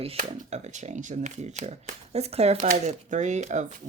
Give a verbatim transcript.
of a change in the future. Let's clarify the Three of